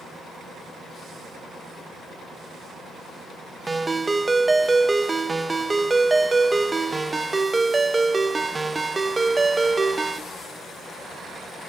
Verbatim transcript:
(no speech)